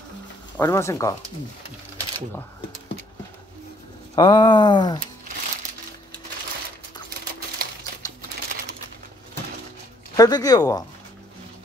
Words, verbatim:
ありませんか？うん、ああー。へてけよわ。